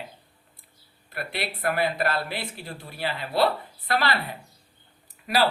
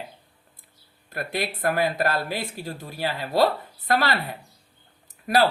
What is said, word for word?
प्रत्येक समय अंतराल में इसकी जो दूरियां हैं वो समान है। नौ